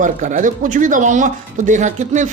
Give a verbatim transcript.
Worker है। कुछ भी दबाऊंगा तो देखना कितने